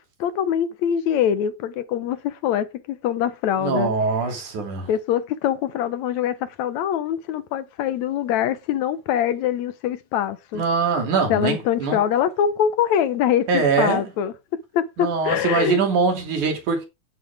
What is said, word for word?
totalmente sem higiene, porque como você falou, essa questão da fralda. Nossa, meu. Pessoas que estão com fralda vão jogar essa fralda onde? Se não pode sair do lugar, se não perde ali o seu espaço. Não, não. Se elas nem, estão de não... fralda, elas estão concorrendo a esse é. espaço. Nossa, imagina um monte de gente, porque